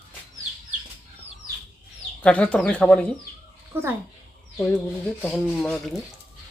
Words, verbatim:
কাঁঠালের তরকারি খাবা নাকি? কোথায়? ওই বলি যে তখন মা দিলি